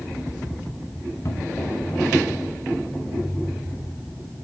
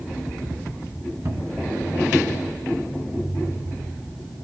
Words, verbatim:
(no speech)